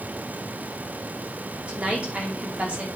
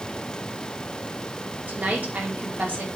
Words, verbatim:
Tonight I am in Bassett.